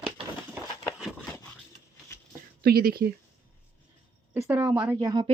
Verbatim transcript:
तो ये देखिए इस तरह हमारा यहाँ पे